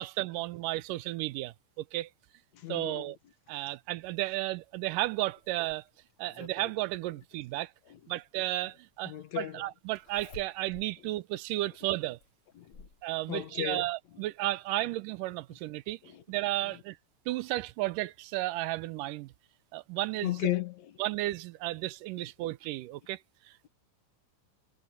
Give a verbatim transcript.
them on my social media. Okay, so Hmm. uh, and they uh, they have got uh, uh, they have Okay. got a good feedback, but uh, uh, but Okay. uh, but I ca- I need to pursue it further, uh, which, Okay. uh, which I, I'm looking for an opportunity. There are two such projects uh, I have in mind. Uh, one is Okay. one is uh, this English poetry. Okay,